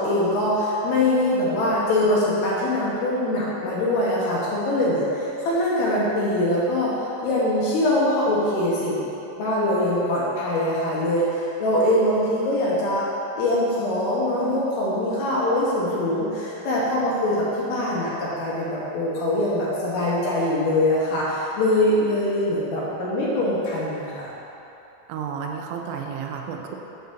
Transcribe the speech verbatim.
เองก็ไม่ได้แบบว่าเจอประสบการณ์ที่น้ำท่วมหนักมาด้วยอะค่ะเขาก็เลยเหมือนค่อนข้างการันตีแล้วก็ยังเชื่อว่าโอเคสิบ้านเรายังปลอดภัยอะค่ะเลยเราเองบางทีก็อยากจะเตรียมของเนาะยกของมีค่าเอาไว้สูงๆแต่พอมาคุยกับที่บ้านน่ะกลับกลายเป็นแบบโอ้เขายังแบบสบายใจอยู่เลยอะค่ะเลยเลยเลยเหมือนแบบมันไม่ตรงกันน่ะค่ะอ๋ออันนี้เข้าใจเลยนะคะเหมือนคือ